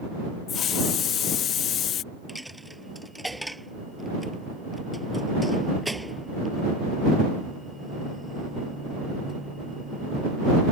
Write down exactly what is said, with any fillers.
(no speech)